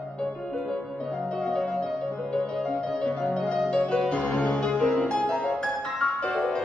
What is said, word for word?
(no speech)